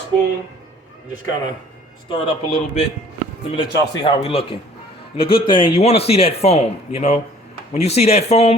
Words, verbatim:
spoon and just kind of stir it up a little bit. Let me let y'all see how we looking. And the good thing, you want to see that foam, you know. When you see that foam,